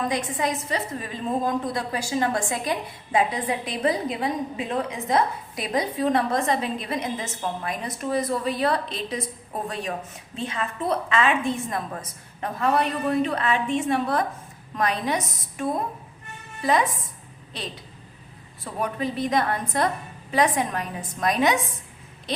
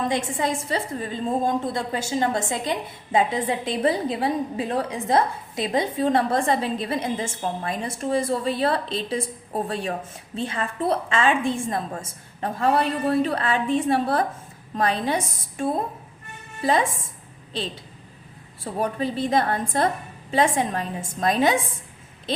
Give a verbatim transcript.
From the exercise fifth, we will move on to the question number second. That is the table given below is the table. Few numbers have been given in this form. Minus two is over here, eight is over here. We have to add these numbers. Now how are you going to add these numbers? Minus two plus eight. So what will be the answer? Plus and minus. Minus